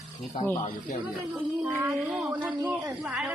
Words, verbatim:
มีตังเปล่าอยู่แก้วเดียว